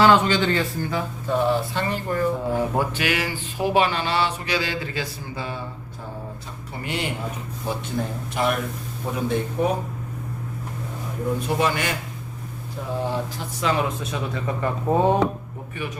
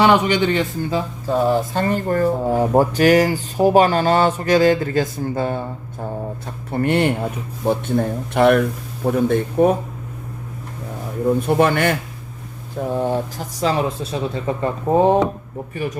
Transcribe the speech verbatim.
하나 소개해드리겠습니다. 자, 상이고요. 자, 멋진 소바나나 소개해드리겠습니다. 자, 작품이 아주 멋지네요. 잘 보존되어 있고, 자, 이런 소반에 자, 찻상으로 쓰셔도 될 것 같고, 높이도 좀